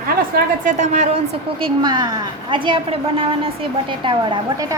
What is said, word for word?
હાલો, સ્વાગત છે તમારું અંશુ કુકિંગમાં. આજે આપણે બનાવવાના છે બટેટાવડા. બટેટા